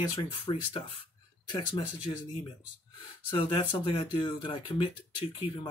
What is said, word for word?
answering free stuff, text messages and emails. So that's something I do that I commit to keeping my